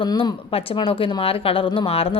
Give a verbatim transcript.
ഒന്നും പച്ചമണമൊക്കെ ഒന്ന് മാറി കളറൊന്നും മാറുന്ന